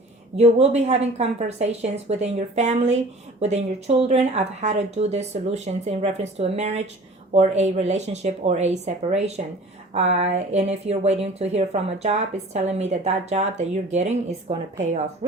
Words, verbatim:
You will be having conversations within your family, within your children, of how to do the solutions in reference to a marriage or a relationship or a separation. Uh, and if you're waiting to hear from a job, it's telling me that that job that you're getting is going to pay off